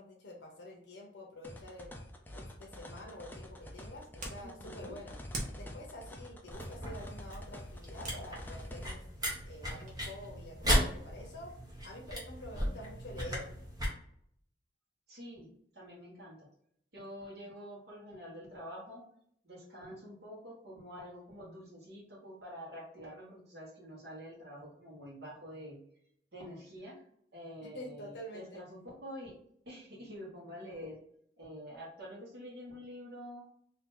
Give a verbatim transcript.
De hecho, de pasar el tiempo, aprovechar el fin de semana o el tiempo que tengas, está súper bueno. Después así, ¿te gusta hacer alguna otra actividad para tener eh, algún hobby para eso? A mí, por ejemplo, me gusta mucho leer. Sí, también me encanta. Yo llego por lo general del trabajo, descanso un poco, como algo como dulcecito, como para reactivarme, porque tú sabes que uno sale del trabajo como muy bajo de, de energía. Eh, Totalmente. descanso un poco y, y me pongo a leer. Eh, actualmente estoy leyendo un libro